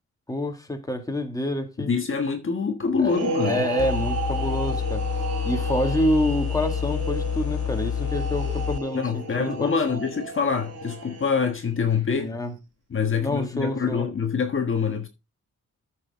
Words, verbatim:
Poxa, cara, que doideira, que... Isso é muito cabuloso, cara. É, é muito cabuloso, cara. E foge o coração, foge tudo, né, cara? Isso que é, que é o, que é o problema, assim, Não, é, foge o ô, mano, coração. deixa eu te falar. Desculpa te interromper, Né? mas é que Não, meu filho show, acordou. show. Meu filho acordou, mano.